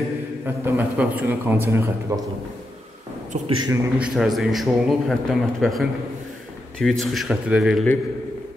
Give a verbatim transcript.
Hətta mətbəx üçün də kondisioner xətti qatılıb. Çox düşünülmüş tərzdə inşa olunub, hətta mətbəxin T V çıxış xətti də verilib.